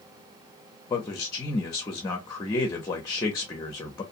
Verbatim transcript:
Butler's genius was not creative like Shakespeare's or